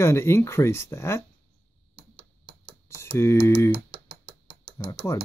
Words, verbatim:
I'm going to increase that to uh, quite a